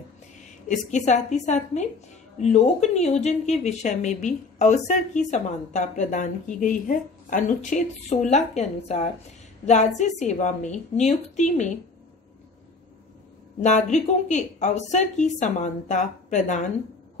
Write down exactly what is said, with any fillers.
इसके साथ ही साथ में लोक नियोजन के विषय में भी अवसर की समानता प्रदान की गई है। अनुच्छेद सोलह के अनुसार राज्य सेवा में नियुक्ति में नागरिकों के अवसर की समानता प्रदान